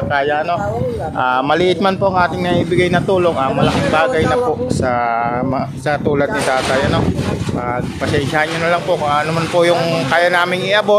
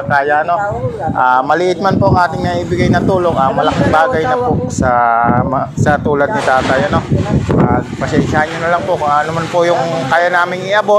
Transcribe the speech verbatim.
Kaya no, uh, maliit man po ang ating naibigay na tulong, uh, malaking bagay na po sa sa tulad ni tatay, ano. Uh, pasensyahan nyo na lang po kung ano man po yung kaya naming iabot.